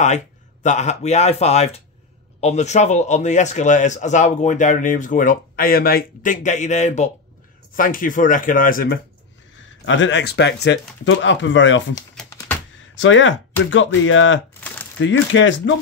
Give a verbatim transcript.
guy that we high-fived on the travel, on the escalators as I was going down and he was going up. Hey, mate, didn't get your name, but thank you for recognising me. I didn't expect it. Doesn't happen very often. So, yeah, we've got the, uh, the U K's number